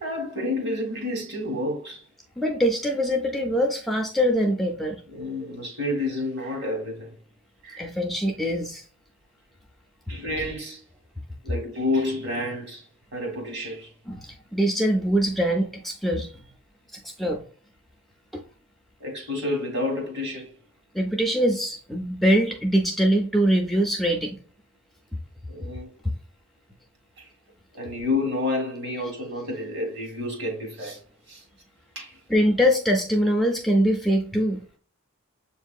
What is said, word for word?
Uh, print visibility still works. But digital visibility works faster than paper. Mm, speed is not everything. F N C is. Prints like boots, brands, and reputations. Digital boots brand explode. Explode. Exposure without reputation. Reputation is built digitally to reviews rating. Mm, and you know, and me also know that uh, reviews can be fake. Printers testimonials can be fake too.